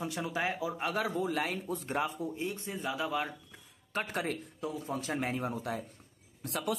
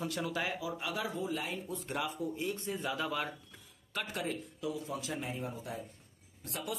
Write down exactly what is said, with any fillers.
Function होता है, और अगर वो लाइन उस ग्राफ को एक से ज्यादा बार कट करे तो वो फंक्शन मैनी वन होता है। सपोज